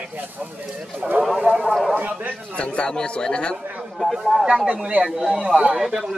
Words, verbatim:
สังสาวเมียสวยนะครับจ้างแต่มือแรกนี่หว่า